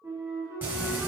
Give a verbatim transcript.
(no speech)